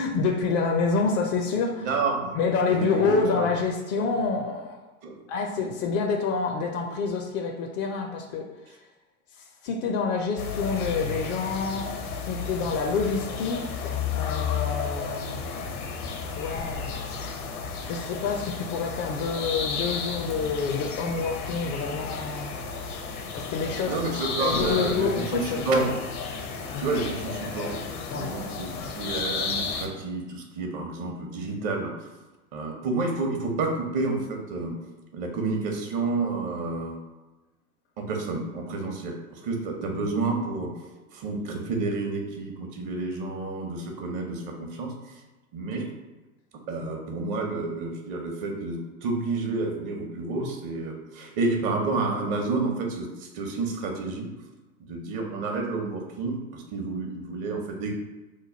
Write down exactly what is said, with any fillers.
depuis la maison, ça c'est sûr. Non. Mais dans les bureaux, dans la gestion, ah, c'est bien d'être en, d'être en prise aussi avec le terrain, parce que si tu es dans la gestion de, des gens, si tu es dans la logistique, euh, ouais, je ne sais pas si tu pourrais faire deux, deux jours de, de home working vraiment. Parce que les choses. Non, mais c'est pas. Euh, je sais pas. Tu vois, les administratifs, tout ce qui est par exemple digital, euh, pour moi, il ne faut, il faut pas couper en fait euh, la communication euh, en personne, en présentiel. Parce que tu as besoin pour fédérer une équipe, motiver les gens, de se connaître, de se faire confiance. Mais euh, pour moi, le, le, je veux dire, le fait de t'obliger à venir au bureau, c'est. Euh, et par rapport à Amazon, en fait, c'était aussi une stratégie de dire on arrête le home working parce qu'ils voulaient, ils voulaient en fait des